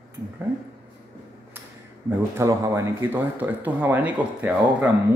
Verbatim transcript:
Okay. Me gustan los abaniquitos estos. Estos abanicos te ahorran mucho.